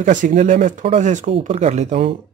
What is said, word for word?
का सिग्नल है, मैं थोड़ा सा इसको ऊपर कर लेता हूँ